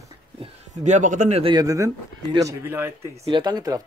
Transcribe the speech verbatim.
Diyarbakır'da nerede yer dedin? Yenişehir vilayetteyiz. Vilayet hangi taraf?